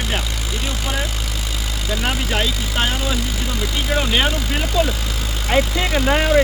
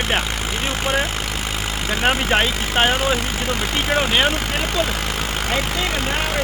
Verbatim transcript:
ਕੱਢਿਆ ਜਿਹਦੇ ਉੱਪਰ ਗੰਨਾ ਬਿਜਾਈ ਕੀਤਾ ਉਹਨੂੰ ਅਸੀਂ ਜਦੋਂ ਮਿੱਟੀ ਚੜਾਉਂਦੇ ਆ ਉਹਨੂੰ ਬਿਲਕੁਲ ਇੱਥੇ ਗੰਨਾ